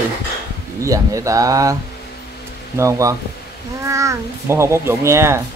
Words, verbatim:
Dữ dằn vậy ta. Ngon con? Ngon. Muốn không bốc dụng nha.